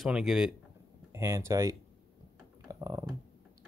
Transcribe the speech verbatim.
Just want to get it hand tight. Um,